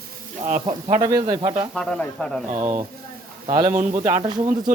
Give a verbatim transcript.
ফাটা পেঁয়াজ নাই? ফাটা ফাটা নাই ফাটা নাই। ও তাহলে মন প্রতি আঠাশশো পর্যন্ত